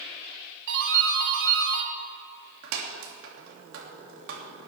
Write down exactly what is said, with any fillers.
(no speech)